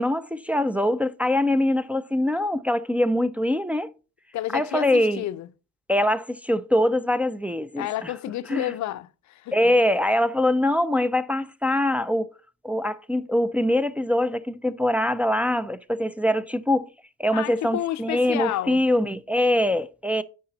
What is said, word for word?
não assisti as outras. Aí a minha menina falou assim, não, porque ela queria muito ir, né? Porque ela já Aí eu tinha falei, assistido. Ela assistiu todas várias vezes. Aí ela conseguiu te levar. É, aí ela falou, não, mãe, vai passar o, o, a quinta, o primeiro episódio da quinta temporada lá. Tipo assim, eles fizeram tipo é uma ah, sessão tipo um de cinema, especial. um filme. É, é.